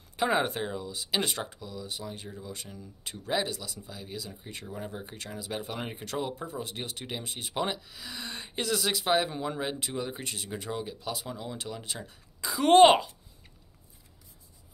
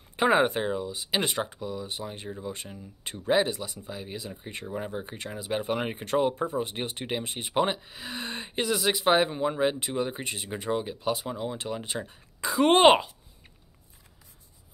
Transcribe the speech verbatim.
Coming out of Theros, indestructible as long as your devotion to red is less than five. He isn't a creature. Whenever a creature enters the battlefield under your control, Purphoros deals two damage to each opponent. He's a six five, and one red, and two other creatures you control get plus one oh until end of turn. Cool!